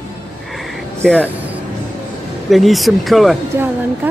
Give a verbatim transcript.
Yeah. They need some colour. Jalan